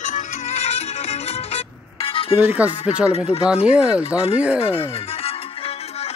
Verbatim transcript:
Cu dedicație specială pentru Daniel, Daniel!